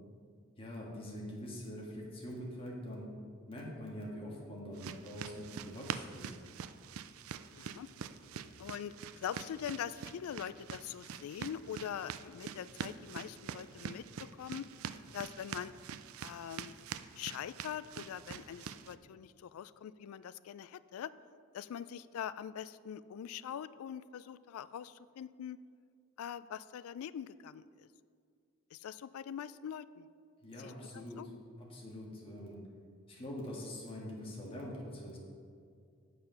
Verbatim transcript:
ja, diese gewisse Reflexion betreibt, dann merkt man ja, wie oft man dann daraus gewachsen ist. Ja. Und glaubst du denn, dass viele Leute das so sehen oder mit der Zeit die meisten Leute mitbekommen, dass wenn man ähm, scheitert oder wenn eine Situation nicht so rauskommt, wie man das gerne hätte, dass man sich da am besten umschaut und versucht herauszufinden, äh, was da daneben gegangen ist? Ist das so bei den meisten Leuten? Ja, Siehst du das absolut, so? absolut. Ähm, ich glaube, das ist so ein gewisser Lernprozess.